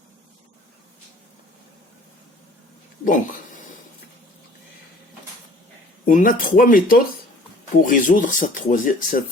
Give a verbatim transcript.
Donc, on a trois méthodes pour résoudre cette, troisième, cette